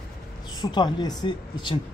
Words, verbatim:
su tahliyesi için